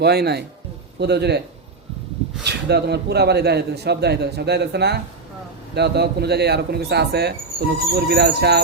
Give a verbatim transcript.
ভয় নাই পুরো জুড়ে দাও তোমার পুরা বাড়ি দেখা যেতেছে সব দেখা যেতেছে সব দেখা যাচ্ছে না দাও তো কোনো জায়গায় আরো কোনো কিছু আছে কোনো কুকুর বিড়াল সাপ